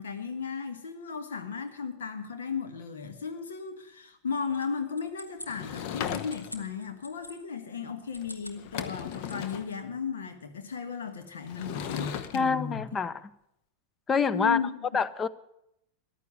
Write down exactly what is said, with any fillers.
กายง่ายๆซึ่งเราสามารถทำตามเขาได้หมดเลยซึ่งซึ่งมองแล้วมันก็ไม่น่าจะต่างกับฟิตเนสไหมอ่ะเพราะว่าฟิตเนสเองโอเคมีตัวอุปกรณ์เยอะแยะมากมายแต่ก็ใช่ว่าเราจะใช้มันใช่ค่ะ ก็อย่างว่าเนาะก็แบบเออ